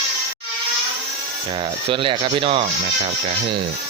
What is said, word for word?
ส่วนแรกครับพี่น้องนะครับก็คือ